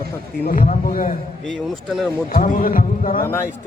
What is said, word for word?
অর্থাৎ তিন দিন এই অনুষ্ঠানের মধ্যে দিয়ে নানা